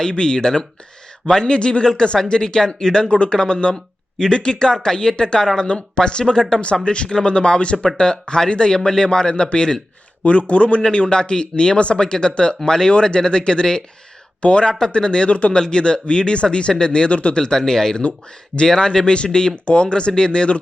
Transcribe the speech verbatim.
IB ഈഡനും. വന്യജീവികൾക്ക് സഞ്ചരിക്കാൻ ഇടം കൊടുക്കണമെന്നും ഇടുക്കിക്കാർ കയ്യേറ്റക്കാരാണെന്നും പശ്ചിമഘട്ടം സംരക്ഷിക്കണമെന്നും ആവശ്യപ്പെട്ട് ഹരിത എം എൽ എമാർ എന്ന പേരിൽ ഒരു കുറുമുന്നണി ഉണ്ടാക്കി നിയമസഭയ്ക്കകത്ത് മലയോര ജനതയ്ക്കെതിരെ പോരാട്ടത്തിന് നേതൃത്വം നൽകിയത് വി ഡി സതീശൻ്റെ നേതൃത്വത്തിൽ തന്നെയായിരുന്നു. ജയറാം രമേശിൻ്റെയും കോൺഗ്രസിൻ്റെയും നേതൃത്വം